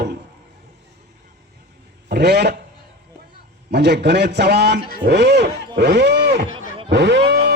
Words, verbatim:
Red म्हणजे गणेश चव्हाण.